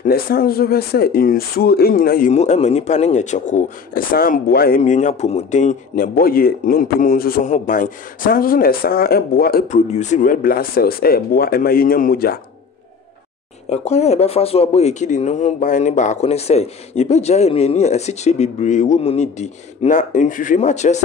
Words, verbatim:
Na sanzo hwese nsuo enyina yemu amanipa ne nyecheko esan boa emienya pomodin ne boye nompemu nsuso ho ban sanzo na esan eboa e produce red blood cells e boa emayenya moja ekwan e befa so abo ekidi no ho ban ne baako ne se yebegya enuani asikyire bebre wo mu ne di na nhwehwem a kire